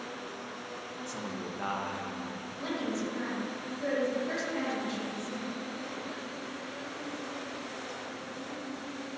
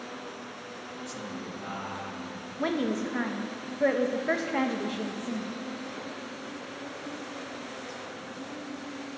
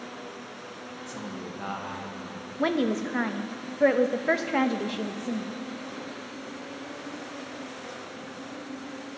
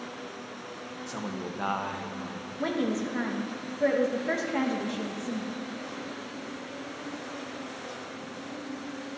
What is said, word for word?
Someone will die. Wendy was crying, for it was the first tragedy she had seen.